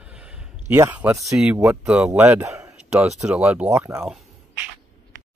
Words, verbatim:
yeah, let's see what the lead does to the lead block now.